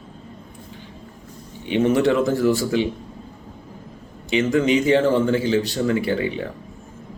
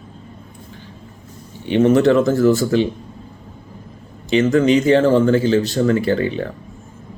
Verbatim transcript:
ഈ മുന്നൂറ്റി അറുപത്തഞ്ച് ദിവസത്തിൽ എന്ത് നീതിയാണ് വന്ദനയ്ക്ക് ലഭിച്ചതെന്ന് എനിക്കറിയില്ല.